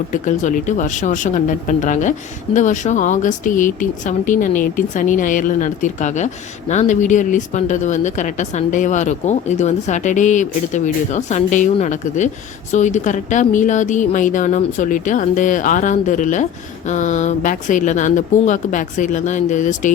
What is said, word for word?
வாழ்த்துக்கள் சொல்லிட்டு வருஷம் வருஷம் கண்டக்ட் பண்ணுறாங்க. இந்த வருஷம் August eighteen seventeen and eighteen சனி ஞாயிறில் நடத்தியிருக்காங்க. நான் அந்த வீடியோ ரிலீஸ் பண்ணுறது வந்து கரெக்டாக சண்டேவாக இருக்கும். இது வந்து சாட்டர்டே எடுத்த வீடியோ தான், சண்டேயும் நடக்குது. ஸோ இது கரெக்டாக மீலாதி மைதானம் சொல்லிட்டு அந்த ஆறாம் தெருவில் பேக் சைடில் தான், அந்த பூங்காக்கு பேக் சைடில் தான் இந்த இது ஸ்டேஜ்